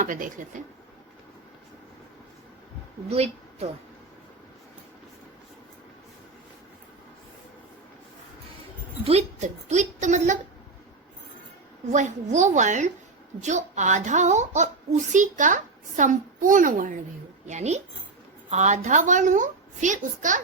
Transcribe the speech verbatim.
यहाँ पे देख लेते हैं द्वैत, द्वैत द्वैत मतलब वह वो वर्ण जो आधा हो और उसी का संपूर्ण वर्ण भी हो, यानी आधा वर्ण हो फिर उसका